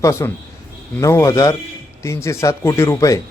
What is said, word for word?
पासून नऊ हजार तीनशे सात कोटी रुपये